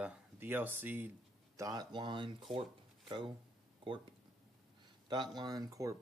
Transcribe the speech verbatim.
D L C Dot Line Corp Co Corp Dot Line Corp